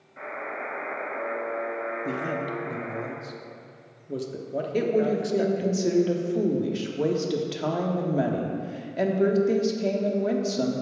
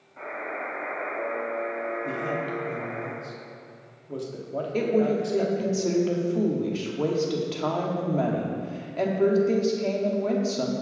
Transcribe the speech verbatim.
Yet, when asked, was that what he it would had have been expected? considered a foolish waste of time and money, and birthdays came and went sometimes.